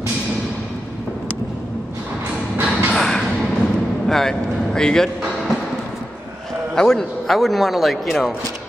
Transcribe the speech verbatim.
All right, are you good? I wouldn't, I wouldn't want to like, you know,